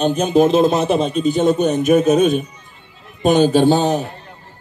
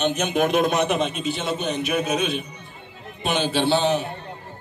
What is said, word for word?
આમથી આમ દોડ દોડમાં હતા, બાકી બીજા લોકો એન્જોય કર્યો છે. પણ ઘરમાં